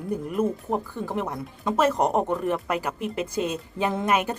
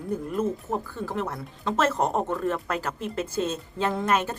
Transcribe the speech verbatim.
หนึ่งลูกควบครึ่งก็ไม่หวั่นน้องเป้ยขอออกเรือไปกับพี่เปเชยังไงก็